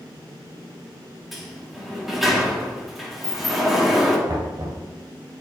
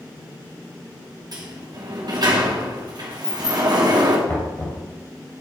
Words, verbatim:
(no speech)